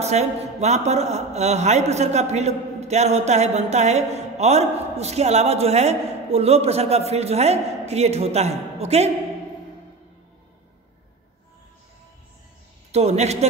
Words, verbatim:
है वहाँ पर हाई प्रेशर का फील्ड तैयार होता है, बनता है, और उसके अलावा जो है वो लो प्रेशर का फील्ड जो है क्रिएट होता है। ओके, तो नेक्स्ट